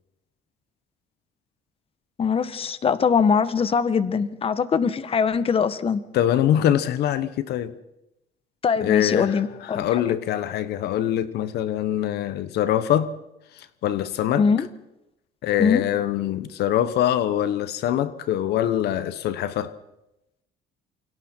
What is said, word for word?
معرفش، لا طبعا معرفش، ده صعب جدا، اعتقد مفيش حيوان كده اصلا. طب انا ممكن اسهلها عليكي طيب. طيب ماشي، إيه قولي قولي هقول حاجة. لك على حاجة، هقول لك مثلا آه، الزرافة ولا السمك. امم امم آم، زرافة ولا السمك ولا السلحفة.